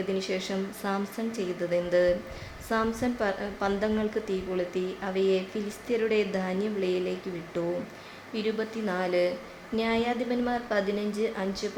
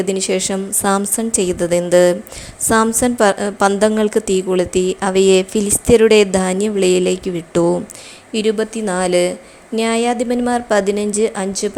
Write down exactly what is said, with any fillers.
അതിനുശേഷം സാംസൺ ചെയ്തതെന്ത്? സാംസൺ പന്തങ്ങൾക്ക് തീ കൊളുത്തി അവയെ ഫിലിസ്ത്യരുടെ ധാന്യവിളയിലേക്ക് വിട്ടു. ഇരുപത്തിനാല് ന്യായാധിപന്മാർ പതിനഞ്ച് അഞ്ച്